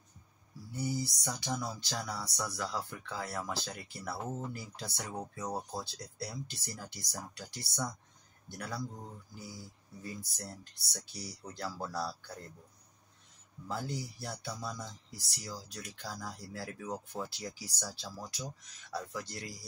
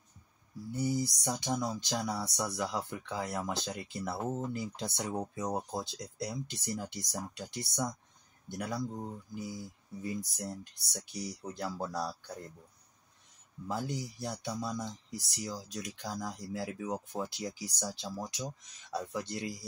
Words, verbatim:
Ni saa tano mchana saa za Afrika ya Mashariki, na huu ni mtasari wa upeo wa Coach F M tisini na tisa nukta tisa. Jina langu ni Vincent Saki. Hujambo na karibu. Mali ya thamana isiyojulikana imeharibiwa kufuatia kisa cha moto alfajiri